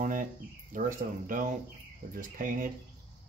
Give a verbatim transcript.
on it. The rest of them don't. They're just painted.